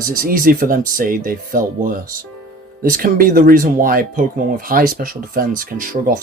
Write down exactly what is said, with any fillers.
as it's easy for them to say they felt worse. This can be the reason why Pokemon with high special defense can shrug off